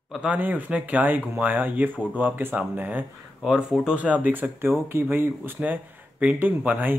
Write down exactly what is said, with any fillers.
पता नहीं उसने क्या ही घुमाया। ये फ़ोटो आपके सामने है और फोटो से आप देख सकते हो कि भाई उसने पेंटिंग बनाई